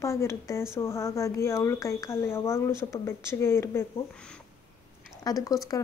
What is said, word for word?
ಕಪ್ಪಾಗಿರುತ್ತೆ. So ಹಾಗಾಗಿ ಅವಳ ಕೈಕಾಲು ಯಾವಾಗಲೂ ಸ್ವಲ್ಪ ಬೆಚ್ಚಗೆ ಇರಬೇಕು. ಅದಕ್ಕೋಸ್ಕರ